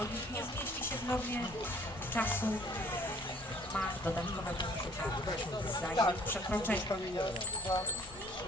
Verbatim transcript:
Nie zmieści się w normie czasu, ma dodatkowe punkty karty za ich przekroczenie.